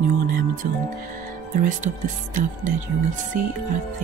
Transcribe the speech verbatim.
new on Amazon. The rest of the stuff that you will see are things